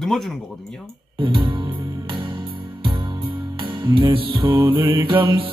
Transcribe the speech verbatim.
넘어주는 거거든요. 내 손을 감싸